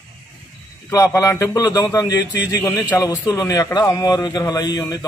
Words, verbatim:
ఇట్లా పలానా టెంపుల్లో దొంగతనం చేయొచ్చు ఈజీగా ఉన్నాయి. చాలా వస్తువులు ఉన్నాయి అక్కడ, అమ్మవారి విగ్రహాలు అవి ఉన్నాయి.